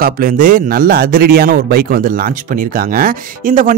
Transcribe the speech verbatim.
டாப்லேருந்து நல்ல அதிரடியான ஒரு பைக் வந்து லான்ச் பண்ணியிருக்காங்க. இந்த வண்டி